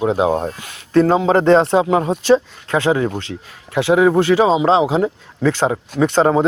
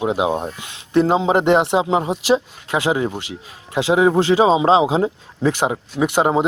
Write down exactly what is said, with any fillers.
করে দেওয়া হয়। তিন নম্বরে দেওয়া আছে আপনার হচ্ছে খেসারির ভুসি। খেসারির ভুসিটাও আমরা ওখানে মিক্সার মিক্সারের মধ্যে